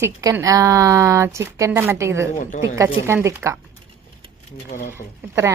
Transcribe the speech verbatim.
Chicken ചിക്കൻ്റെ മറ്റേ ഇത് തിക്ക ചിക്കൻ തിക്ക ഇത്രയാണ്.